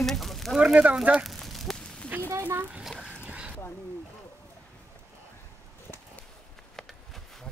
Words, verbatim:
कोर्ने त हुन्छ दिदैन